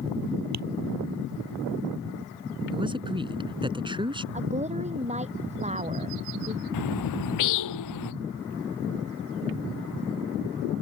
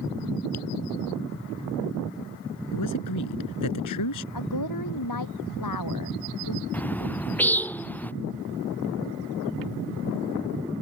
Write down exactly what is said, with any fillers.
It was agreed that the true... A glittering night flower.